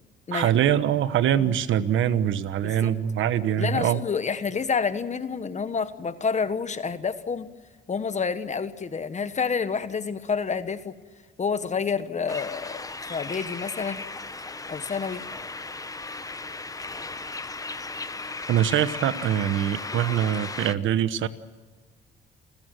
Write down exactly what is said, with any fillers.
حاليا ندمان. اه حاليا مش ندمان ومش زعلان، بالظبط. عادي اللي انا يعني اه. اقصده احنا ليه زعلانين منهم ان هم ما قرروش اهدافهم وهم صغيرين قوي كده؟ يعني هل فعلا الواحد لازم يقرر اهدافه وهو صغير، آه، في اعدادي مثلا او ثانوي؟ انا شايف لا، يعني واحنا في اعدادي وثانوي